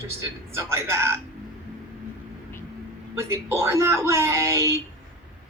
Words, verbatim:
interested in stuff like that. Was he born that way?